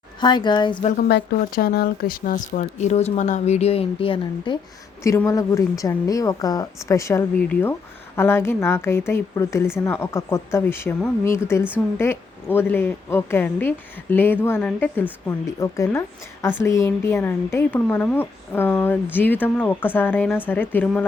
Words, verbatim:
Hi guys, welcome back to our channel Krishna's world. ఈరోజు మన video ఏంటి అని అంటే తిరుమల గురించి అండి, ఒక స్పెషల్ వీడియో. అలాగే నాకైతే ఇప్పుడు తెలిసిన ఒక కొత్త విషయము, మీకు తెలిసి ఉంటే వదిలే ఓకే అండి, లేదు అని అంటే తెలుసుకోండి, ఓకేనా. అసలు ఏంటి అని అంటే ఇప్పుడు మనము జీవితంలో ఒక్కసారైనా సరే తిరుమల